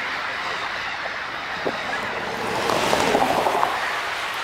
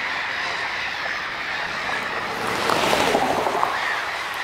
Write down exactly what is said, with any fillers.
(no speech)